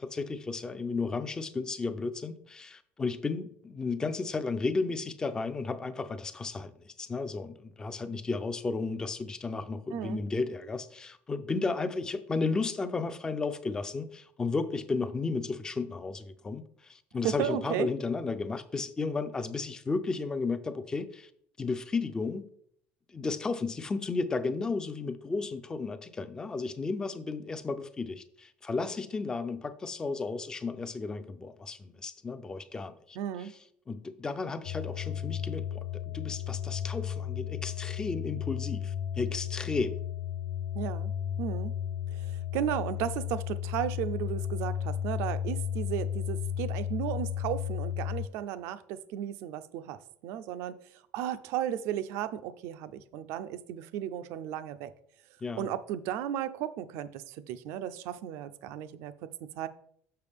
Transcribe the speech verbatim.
tatsächlich, was ja irgendwie nur Ramsch ist, günstiger Blödsinn. Und ich bin eine ganze Zeit lang regelmäßig da rein und habe einfach, weil das kostet halt nichts, ne? So, und, und du hast halt nicht die Herausforderung, dass du dich danach noch wegen dem Mhm. Geld ärgerst. Und bin da einfach, ich habe meine Lust einfach mal freien Lauf gelassen und wirklich bin noch nie mit so viel Stunden nach Hause gekommen. Und das habe ich ein paar Mal Okay. hintereinander gemacht, bis irgendwann, also bis ich wirklich irgendwann gemerkt habe, okay, die Befriedigung des Kaufens, die funktioniert da genauso wie mit großen und teuren Artikeln. Ne? Also ich nehme was und bin erstmal befriedigt. Verlasse ich den Laden und packe das zu Hause aus, ist schon mein erster Gedanke, boah, was für ein Mist, ne? Brauche ich gar nicht. Mhm. Und daran habe ich halt auch schon für mich gemerkt, boah, du bist, was das Kaufen angeht, extrem impulsiv. Extrem. Ja. Mhm. Genau, und das ist doch total schön, wie du das gesagt hast. Ne? Da ist diese, dieses, es geht eigentlich nur ums Kaufen und gar nicht dann danach das Genießen, was du hast, ne? Sondern, oh toll, das will ich haben, okay, habe ich. Und dann ist die Befriedigung schon lange weg. Und Ja. ob du da mal gucken könntest für dich, ne? Das schaffen wir jetzt gar nicht in der kurzen Zeit,